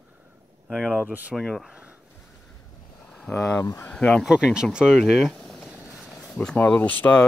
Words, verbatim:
Hang on, I'll just swing it. Um, yeah, I'm cooking some food here with my little stove.